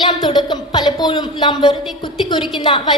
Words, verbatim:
എല്ലാം തുടക്കം പലപ്പോഴും നാം വെറുതെ കുത്തിക്കുറിക്കുന്ന